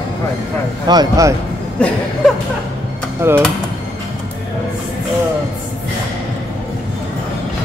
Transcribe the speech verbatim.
Hi, hi, hi. Hi, hi. Hello. Uh,